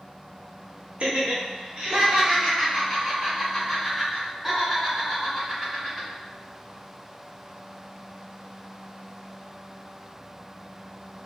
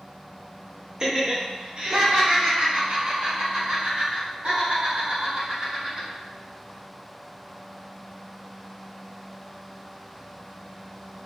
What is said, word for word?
(no speech)